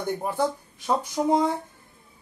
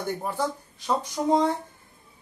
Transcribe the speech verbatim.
দেখবো। অর্থাৎ সবসময়